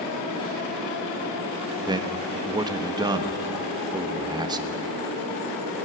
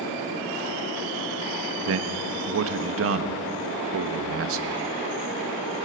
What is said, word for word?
Then what have you done, O master?